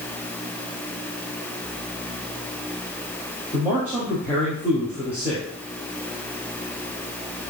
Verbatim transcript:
Remarks on preparing food for the sick.